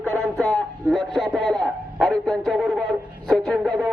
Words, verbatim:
करांचा लक्षात आला आणि त्यांच्याबरोबर सचिन जाधव